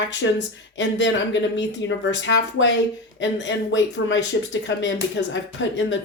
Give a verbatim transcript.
actions, and then I'm going to meet the universe halfway and, and wait for my ships to come in, because I've put in the